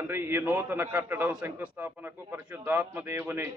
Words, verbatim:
ఈ నూతన కట్టడం శంకుస్థాపనకు పరిశుద్ధాత్మ దేవుని